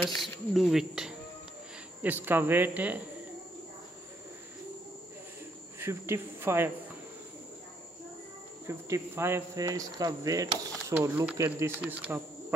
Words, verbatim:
Do it. इसका wait है fifty five fifty five है इसका wait. So look at this, इसका